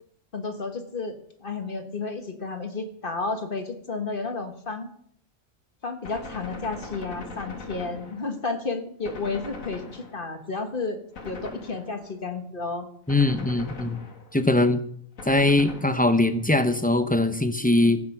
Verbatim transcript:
很多时候就是哎没有机会一起跟他们一起倒，除非就真的有那种放放比较长的假期啊，三天三天也我也是可以去打，只要是有多一天的假期这样子哦。嗯嗯嗯，就可能在刚好连假的时候，可能星期